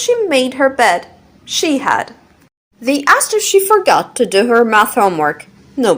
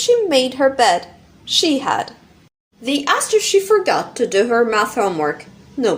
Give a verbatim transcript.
She made her bed. She had. The asked if she forgot to do her math homework. No,